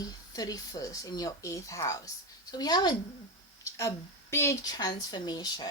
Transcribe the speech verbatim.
thirty-first in your eighth house. So we have a, a big transformation